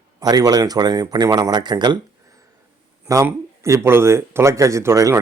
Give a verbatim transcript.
அறிவழகன் சோழனின் பணிவான வணக்கங்கள். நாம் இப்பொழுது தொலைக்காட்சி தொடரில்